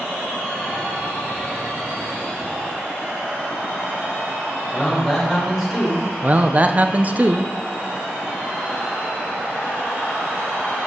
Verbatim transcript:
Well, that happens too. Well, that happens too.